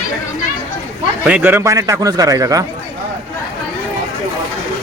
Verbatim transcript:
पण हे गरम पाण्यात टाकूनच करायचं का?